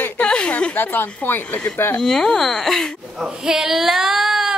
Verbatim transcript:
It's perfect. That's on point. Look at that. Yeah. Hello.